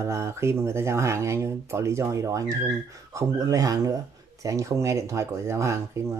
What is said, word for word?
là khi mà người ta giao hàng anh có lý do gì đó anh không không muốn lấy hàng nữa thì anh không nghe điện thoại của giao hàng khi mà